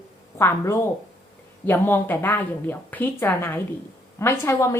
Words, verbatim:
ความโลภอย่ามองแต่ได้อย่างเดียวพิจารณาให้ดีไม่ใช่ว่าไม่